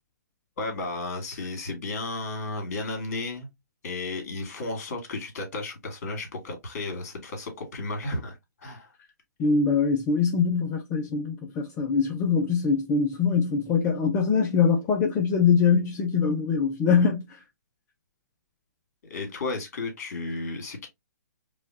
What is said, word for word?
Ouais, bah, c'est, c'est bien, bien amené et ils font en sorte que tu t'attaches au personnage pour qu'après, euh, ça te fasse encore plus mal. Mm, Bah ouais, ils sont, ils sont bons pour faire ça, ils sont bons pour faire ça. Mais surtout qu'en plus, ils te font, souvent, ils te font trois quatre un personnage qui va avoir trois quatre épisodes déjà vus, tu sais qu'il va mourir au final. Et toi, est-ce que tu, c'est